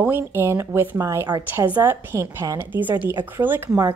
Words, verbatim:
Going in with my Arteza paint pen, these are the acrylic markers